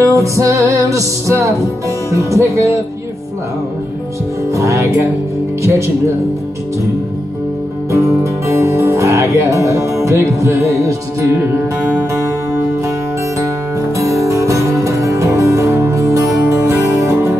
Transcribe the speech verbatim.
No time to stop and pick up your flowers. I got catching up to do. I got big things to do.